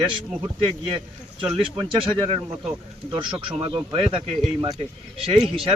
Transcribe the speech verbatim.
শেষ মুহূর্তে গিয়ে চল্লিশ পঞ্চাশ হাজারের মতো দর্শক সমাগম হয়ে থাকে এই মাঠে, সেই হিসাবে